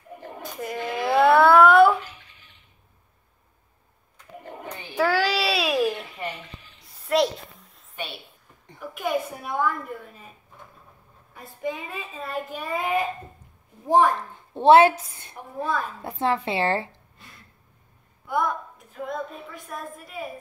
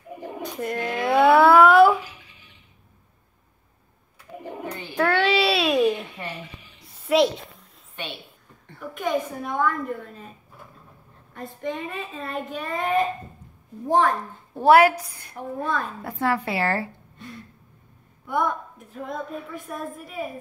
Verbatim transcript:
two, three. three. Okay. Safe. Safe. Okay, so now I'm doing it. I spin it and I get one. What? A one. That's not fair. Well, the toilet paper says it is.